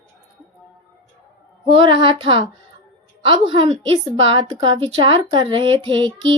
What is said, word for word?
हो रहा था। अब हम इस बात का विचार कर रहे थे कि